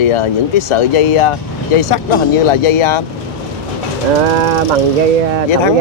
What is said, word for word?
Thì uh, những cái sợi dây uh, dây sắt đó hình như là dây uh, à, bằng dây dây thắng.